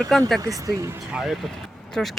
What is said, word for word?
Паркан так і стоїть. А этот... Трошки